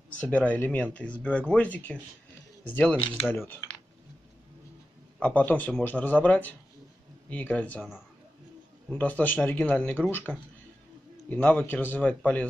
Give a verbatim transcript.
собирай элементы и забивай гвоздики, сделаем звездолет. А потом все можно разобрать и играть заново. Ну, достаточно оригинальная игрушка. И навыки развивать полезно.